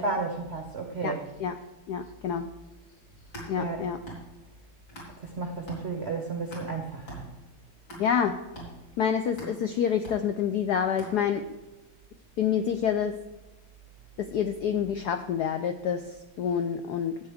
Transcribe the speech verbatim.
Spanischen Pass, okay. Ja, ja, ja, genau. Ja, ja, ja. Das macht das natürlich alles so ein bisschen einfacher. Ja, ich meine, es ist, es ist schwierig, das mit dem Visa, aber ich meine, ich bin mir sicher, dass, dass ihr das irgendwie schaffen werdet, dass du und, und